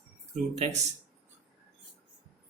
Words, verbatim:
root x